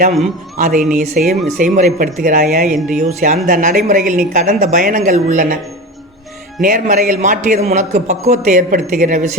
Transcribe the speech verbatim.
அதை நீ செய் செய்முறைப்படுத்துகிறாயா என்று யோசி. அந்த நடைமுறையில் நீ கடந்த பயணங்கள் உள்ளன. நேர்மறையில் மாற்றியதும் உனக்கு பக்குவத்தை ஏற்படுத்துகிற விஷயம்.